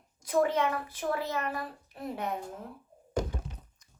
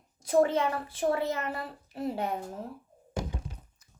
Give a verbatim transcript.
ചൊറിയണം ചൊറിയണം ഉണ്ടായിരുന്നു.